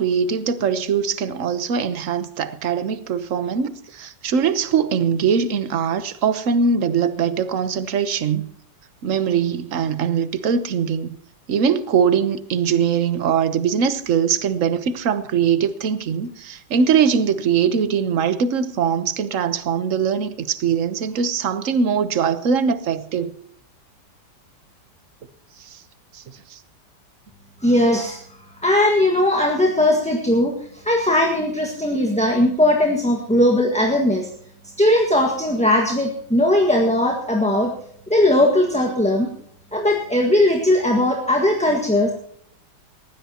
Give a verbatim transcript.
creative the pursuits can also enhance the academic performance. Students who engage in arts often develop better concentration, memory, and analytical thinking. Even coding, engineering, or the business skills can benefit from creative thinking. Encouraging the creativity in multiple forms can transform the learning experience into something more joyful and effective. Yes, and you know, another perspective I find interesting is the importance of global awareness. Students often graduate knowing a lot about the local curriculum, uh, but every little about other cultures